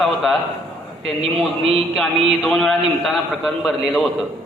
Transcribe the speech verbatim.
होता त्यांनी मोजणी की आम्ही दोन वेळा निमताना प्रकरण भरलेलं होतं.